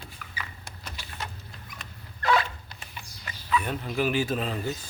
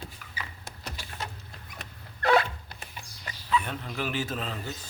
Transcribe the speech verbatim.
Ayan, hanggang dito na lang guys.